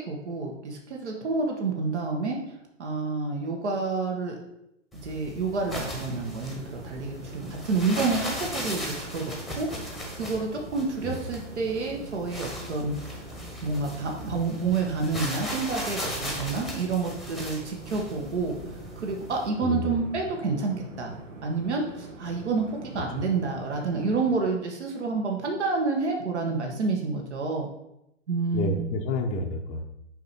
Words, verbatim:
보고 이 스케줄을 통으로 좀 본 다음에 아 요가를 이제 요가를 넣거나 뭐 예를 들어 달리기를 줄이고 같은 운동을 카테고리로 집어넣고 그거를 쪼끔 줄였을 때의 저의 어떤 뭔가 바, 바, 몸의 반응이나 생각의 변화 이런 것들을 지켜보고 그리고 '아 이거는 좀 빼도 괜찮겠다.' 아니면 '아 이거는 포기가 안 된다.' 라든가 이런 거를 이제 스스로 한번 판단을 해 보라는 말씀이신 거죠. 네. 음. 그렇게 선행돼야 될 것 같아요.